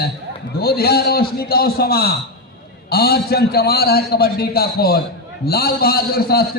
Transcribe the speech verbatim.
दूधिया रोशनी का उस समा आज चमचमा रहा है कबड्डी का कोच लाल बहादुर शास्त्री।